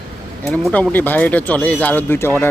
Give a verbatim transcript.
এখানে মোটামুটি ভাই এটা চলে, এই যে আরো দুইটা অর্ডার